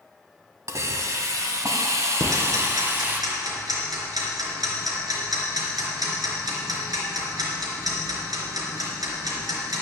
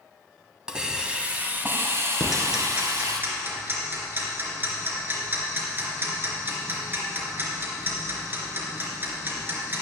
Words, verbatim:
(no speech)